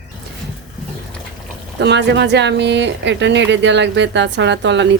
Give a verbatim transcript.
তো মাঝে মাঝে আমি এটা নেড়ে দেওয়া লাগবে, তাছাড়া তলানি